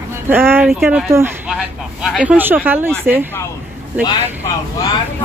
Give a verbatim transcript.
আর এখানে তো এখন সকাল হইছে